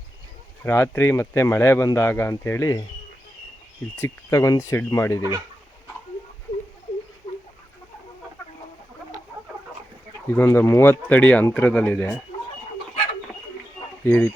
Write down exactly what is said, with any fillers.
ರಾತ್ರಿ ಮತ್ತು ಮಳೆ ಬಂದಾಗ ಅಂಥೇಳಿ ಇಲ್ಲಿ ಚಿಕ್ಕದಾಗೊಂದು ಶೆಡ್ ಮಾಡಿದ್ದೀವಿ. ಇದೊಂದು ಮೂವತ್ತಡಿ ಅಂತರದಲ್ಲಿದೆ ಈ ರೀತಿ.